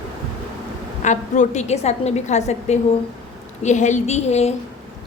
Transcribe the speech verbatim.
आप रोटी के साथ में भी खा सकते हो। ये हेल्दी है,